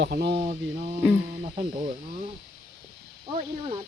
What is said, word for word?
Nó bị nó ừ. nó thân rồi nó. Ô, in nó